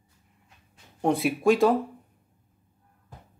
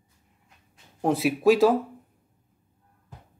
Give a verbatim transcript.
un circuito